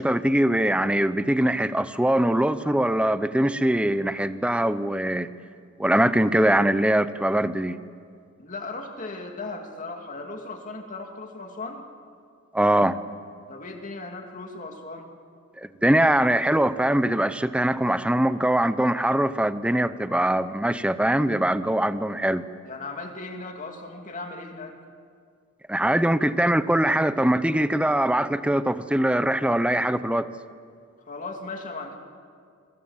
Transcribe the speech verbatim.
بتيجي يعني بتيجي ناحية أسوان والأقصر ولا بتمشي ناحية دهب و... والأماكن كده يعني اللي هي بتبقى برد دي؟ لا، رحت دهب الصراحة. يا الأقصر وأسوان، أنت رحت الأقصر وأسوان؟ آه. طب إيه الدنيا هناك في الأقصر وأسوان؟ الدنيا يعني حلوة فاهم، بتبقى الشتاء هناك عشان هم الجو عندهم حر، فالدنيا بتبقى ماشية فاهم، بيبقى الجو عندهم حلو. يعني عملت إيه هناك أصلا؟ ممكن أعمل إيه هناك؟ يعني عادي ممكن تعمل كل حاجة. طب ما تيجي كده أبعت لك كده تفاصيل الرحلة ولا أي حاجة في الواتس. خلاص ماشي يا معلم.